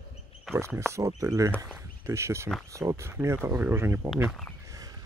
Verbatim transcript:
восемьсот или тысяча семьсот метров, я уже не помню.